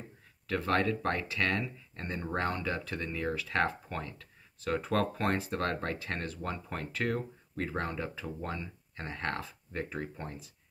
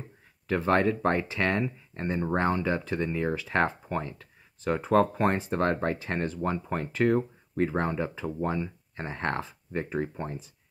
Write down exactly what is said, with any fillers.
divided by ten, and then round up to the nearest half point. So twelve points divided by ten is one point two. We'd round up to one and a half victory points